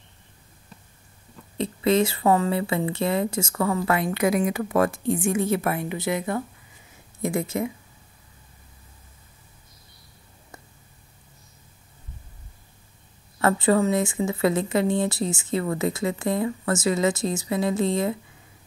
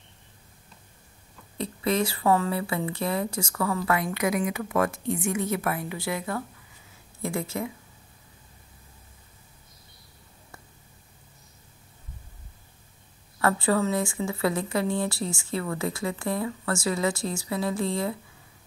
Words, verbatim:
एक paste form में बन गया है, जिसको हम बाइंड करेंगे तो बहुत इजीली ये बाइंड हो जाएगा। ये देखिए, अब जो हमने इसके अंदर फिलिंग करनी है चीज़ की वो देख लेते हैं। मोज़रेला चीज़ मैंने ली है,